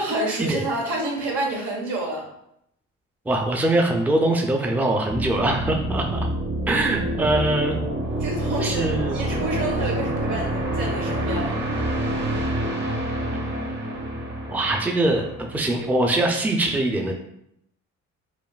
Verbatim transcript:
很熟悉他，他已经陪伴你很久了。哇，我身边很多东西都陪伴我很久了。呃，就从是一出生他就开始陪伴你在你身边了。哇，这个不行，我需要细致一点的